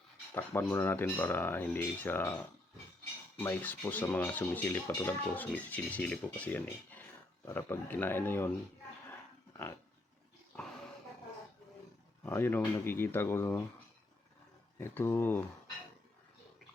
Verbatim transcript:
takpan muna natin para hindi siya ma-expose sa mga sumisilip. Katulad ko, sumisilip ko kasi yan eh. Para pag kinain na yun, at ayun o, nakikita ko no? Ito